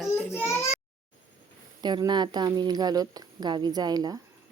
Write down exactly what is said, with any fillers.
तर ना आता आम्ही निघालोत गावी जायला.